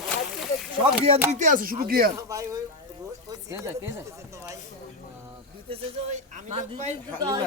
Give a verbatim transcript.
সব গিয়ার দিতে আছে শুধু গিয়ার ভাই ওই ওই কেসে কেসে তো ভাই দিতেছে যে আমি